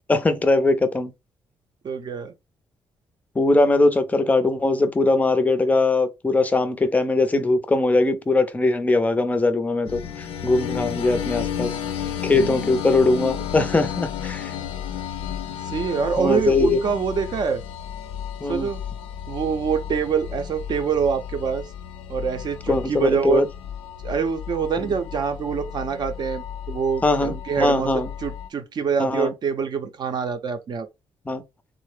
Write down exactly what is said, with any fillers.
Traffic खत्म। तो क्या। पूरा मैं तो चक्कर काटूंगा उससे, पूरा मार्केट का। पूरा शाम के टाइम में जैसे ही धूप कम हो जाएगी, पूरा ठंडी ठंडी हवा का मजा लूंगा मैं तो। घूम घाम के अपने आसपास खेतों के ऊपर उड़ूंगा। सही है यार। और मजा ही है। उनका वो देखा है, हम्म। सोचो, वो वो टेबल, ऐसा टेबल हो आपके पास और ऐसे कौन चुटकी सा वाला बजाओ और टेबल? अरे उसमें होता है ना, जब जहाँ पे वो लोग खाना खाते हैं तो वो हाँ हाँ उनके हेड हाँ हाँ। मास्टर चुट चुटकी हाँ बजाती है और हाँ टेबल के ऊपर खाना आ जाता है अपने आप। हाँ।